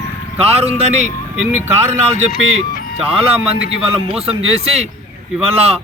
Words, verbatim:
car ఉందని ఇన్ని కారణాలు చెప్పి చాలామందికి ఇవాళ మోసం చేసి ఇవాళ